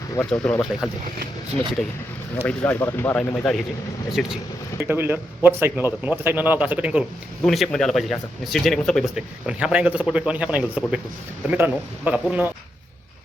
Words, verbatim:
वरच्या उतरवा बसलाय खालते सिमेंट सीट आहे काही जाडी बघा तुम्ही बारा एम एम जाडी ह्याची या सीटची एक व्हीलर वॉट साईडनं लावतात पण वॉट साईडनं लावता असं कटिंग करून दोन्ही शेपमध्ये आलं पाहिजे असं सीट जेणेकरून सपई बसते पण ह्या पण अँगलचा सपोर्ट भेटतो आणि ह्या पण अँगलचा सपोर्ट भेटतो तर मित्रांनो बघा पूर्ण